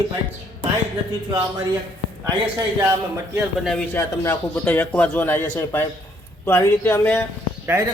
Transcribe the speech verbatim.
કાંઈ જ નથી થયું. અમારી એક આઈએસઆઈ જે અમે મટીરિયલ બનાવી છે, આ તમને આખું બતાવી એક્વા ઝોન આઈએસઆઈ પાઇપ. તો આવી રીતે અમે ડાયરેક્ટ